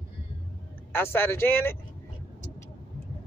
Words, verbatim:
Outside of Janet?